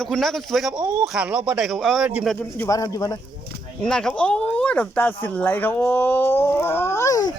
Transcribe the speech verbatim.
ขอบคุณนะคนสวยครับโอ้ขาดรอบบันไดครับเออยิ้มนะอยู่บ้านทำอยู่บ้านนะนั่นครับโอ้ยน้ำตาสิไหลครับโอ้ย